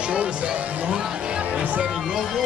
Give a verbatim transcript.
Short, se no,